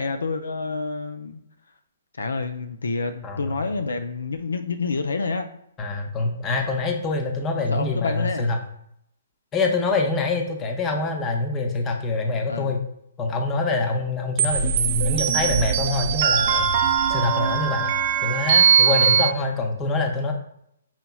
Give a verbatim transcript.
Hè tôi uh, Trái ơi thì ờ, tôi nói À, về những những những, những gì tôi thấy này á. à còn à còn nãy tôi là tôi nói về những Sao ông gì cứ băn mà sự thế? thật. Ý là tôi nói về những nãy tôi kể với ông á là những về sự thật về bạn bè của tôi. À, Còn ông nói về là ông ông chỉ nói về những, những nhận thấy bạn bè của ông thôi chứ không phải là sự thật là nó như vậy. Kiểu thế, kiểu quan điểm của ông thôi. Còn tôi nói là tôi nói